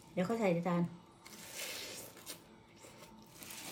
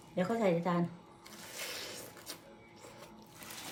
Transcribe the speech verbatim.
เดี๋ยวเขาใส่จาน